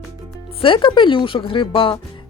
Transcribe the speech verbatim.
Це капелюшок гриба.